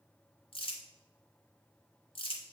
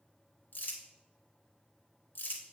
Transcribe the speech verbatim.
(no speech)